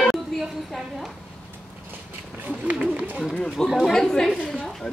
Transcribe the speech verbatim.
Two, three of you stand here.